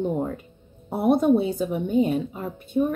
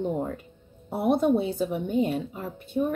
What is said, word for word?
Lord, all the ways of a man are pure